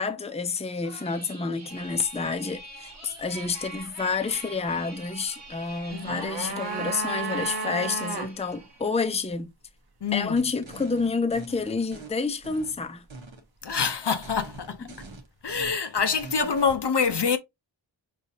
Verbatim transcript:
Esse final de semana aqui na minha cidade, a gente teve vários feriados, ah, várias comemorações, várias festas. Ah, Então, hoje é um hum. típico domingo daqueles de descansar. Achei que tu ia para uma, para um evento.